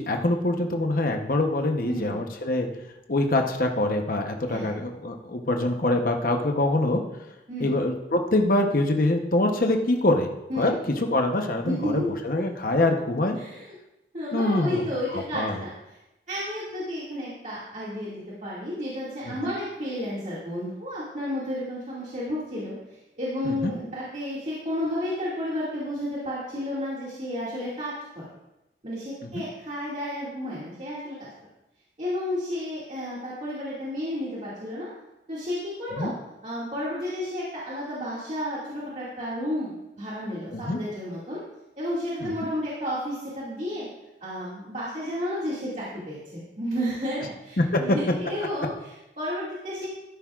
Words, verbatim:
এখনো পর্যন্ত মনে হয় একবারও বলেনি যে আমার ছেলে ওই কাজটা করে বা এত টাকা উ আ উপার্জন করে বা কাউকে কখনো এবার প্রত্যেকবার কেউ যদি "তোমার ছেলে কি করে?" কয়, হুম। "কিছু করে না। সারাদিন ঘরে বসে থাকে, খায় আর ঘুমায়।" হ্যাঁ, ওই তো ওইটা কাজ ভগবান! না। আমি আপনাকে এখানে একটা আইডিয়া দিতে পারি। যেটা হচ্ছে হু, হু। আমার এক ফ্রিল্যান্সার বন্ধু আপনার মতো এরকম সমস্যায় ভুগছিল এবং হু, হু। তাকে সে কোনোভাবেই তার পরিবারকে বোঝাতে পারছিল না যে সে আসলে কাজ করে। মানে সে হু, হু। খেয়ে খায়, দায় আর ঘুমায় না। সে আসলে কাজ করে। এবং সে অ্যা তার পরিবার এটা মেনে নিতে পারছিল না। তো সে কি হু, করল? হু। আ পরবর্তীতে সে একটা আলাদা বাসা ছোটখাটো একটা রুম ভাড়া নিল হু, হু। সাবলেটের মতন এবং হু, সেটাতে হু। মোটামুটি একটা অফিস সেটআপ দিয়ে আ বাসায় জানালো যে সে চাকরি পেয়েছে। এবং পরবর্তীতে সে